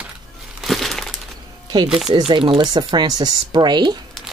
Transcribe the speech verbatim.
Okay, this is a Melissa Francis spray.